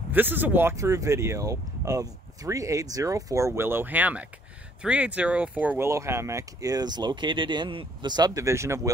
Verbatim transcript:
This is a walkthrough video of three eight zero four Willow Hammock. three eight zero four Willow Hammock is located in the subdivision of Willow